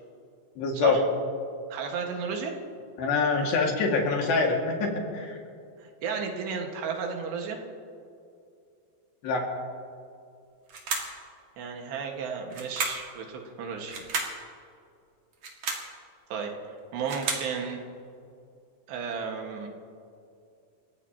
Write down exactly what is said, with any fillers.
بالظبط. حاجه فيها تكنولوجيا؟ انا مش هسكتك، انا مش عارف. يعني اديني هنت، حاجه فيها تكنولوجيا؟ لا. يعني حاجه مش بتكنولوجيا. طيب ممكن أم...